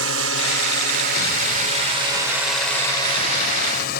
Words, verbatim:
(no speech)